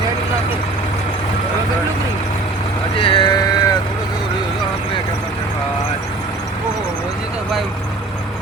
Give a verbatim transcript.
આજે થોડુંક એવું રહ્યું અમે કે ભાઈ ઓહો હજી તો ભાઈ